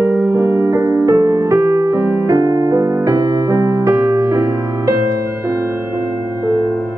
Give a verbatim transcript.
(no speech)